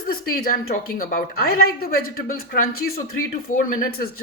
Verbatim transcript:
the stage I'm talking about. I like the vegetables crunchy, so three to four minutes is just